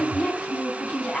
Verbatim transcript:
Next, we will proceed to